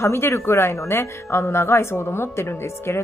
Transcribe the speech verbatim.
はみ出るくらいのね、あの長いソード持ってるんですけれ